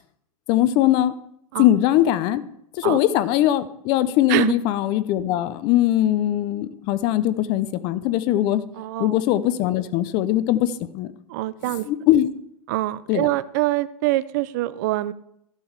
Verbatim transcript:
怎么说呢？紧啊。张感？就是我一啊。想到要要去那个地方，我就觉得，嗯，好像就不是很喜欢。特别是如果如果哦。是我不喜欢的城市，我就会更不喜欢了。哦，这样子。嗯，对的。因为因为对，确实我